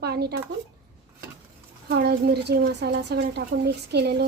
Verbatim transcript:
पाणी टाकून हळद मिरची मसाला सगळं टाकून मिक्स केलेलं